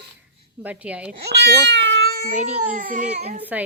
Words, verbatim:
but yeah, it goes very easily inside.